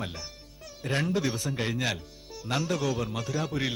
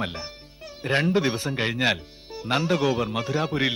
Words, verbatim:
അല്ല രണ്ടു ദിവസം കഴിഞ്ഞാൽ നന്ദഗോപർ മധുരാപുരിയിൽ